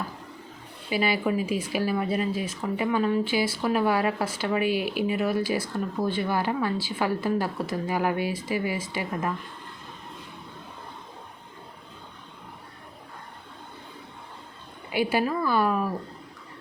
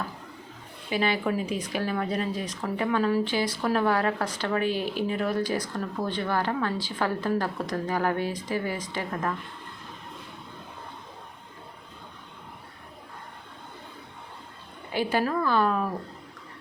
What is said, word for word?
వినాయకుడిని తీసుకెళ్ళి నిమజ్జనం చేసుకుంటే మనం చేసుకున్న వారం కష్టపడి ఇన్ని రోజులు చేసుకున్న పూజ వారం మంచి ఫలితం దక్కుతుంది. అలా వేస్తే వేస్టే కదా. ఇతను